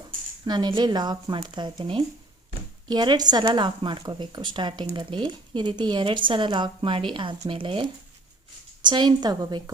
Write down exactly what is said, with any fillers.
ನಾನಿಲ್ಲಿ ಲಾಕ್ ಮಾಡ್ತಾ ಇದ್ದೀನಿ. ಎರಡು ಸಲ ಲಾಕ್ ಮಾಡ್ಕೋಬೇಕು. ಸ್ಟಾರ್ಟಿಂಗಲ್ಲಿ ಈ ರೀತಿ ಎರಡು ಸಲ ಲಾಕ್ ಮಾಡಿ ಆದಮೇಲೆ ಚೈನ್ ತಗೋಬೇಕು.